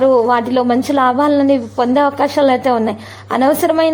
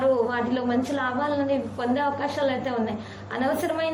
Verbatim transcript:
వాటిలో మంచి లాభాలను పొందే అవకాశాలు అయితే ఉన్నాయి. అనవసరమైన